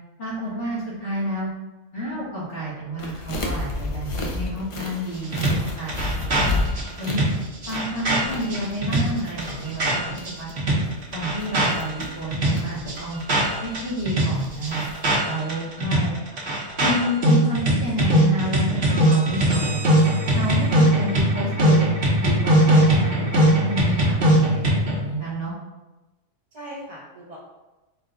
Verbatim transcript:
ปรากฏว่าสุดท้ายแล้วอ้าวก็กลายเป็นว่าเขากลายเป็นดันที่ไม่ค่อนข้างดีกลายเป็นฟังฟังคนเดียวในบ้านนะในวันที่ว่าตอนที่เราเราดีควรอาจจะเอาที่ดีก่อนนะคะเราเข้ามีคนทำที่เป็นในเราเราไม่สวยเราไม่ต้องการดีโพสต์ตัวเองดีกว่าบ้างเนาะใช่ค่ะคือแบบ